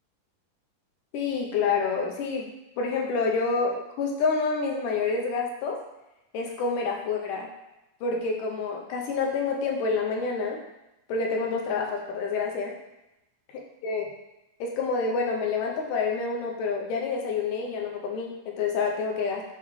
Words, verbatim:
Sí, claro. Sí, por ejemplo, yo justo uno de mis mayores gastos es comer afuera, porque como casi no tengo tiempo en la mañana, porque tengo dos trabajos, por desgracia, eh, es como de, bueno, me levanto para irme a uno, pero ya ni desayuné y ya no comí, entonces ahora tengo que gastar.